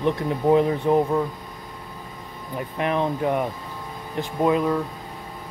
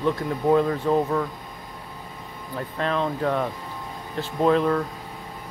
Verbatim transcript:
looking the boilers over. I found uh, this boiler